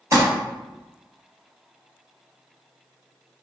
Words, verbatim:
(no speech)